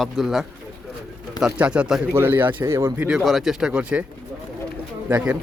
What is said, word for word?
আব্দুল্লাহ তার চাচা তাকে কোলে নিয়ে আছে এবং ভিডিও করার চেষ্টা করছে। দেখেন